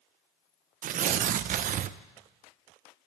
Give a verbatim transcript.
(no speech)